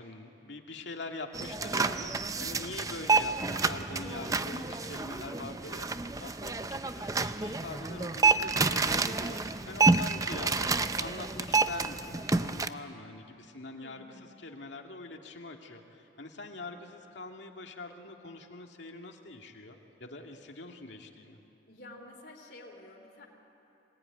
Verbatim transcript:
Bir, bir şeyler yapmıştı. Yani niye böyle yapmışlar ya? Kelimeler var. Ben ondan ki anlatmak ister misin? Var mı? Hani gibisinden yargısız kelimelerde o iletişimi açıyor. Hani sen yargısız kalmayı başardığında konuşmanın seyri nasıl değişiyor? Ya da hissediyor musun değiştiğini? Ya mesela şey oluyor. Bir tane